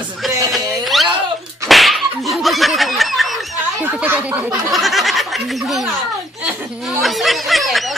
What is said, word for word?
Không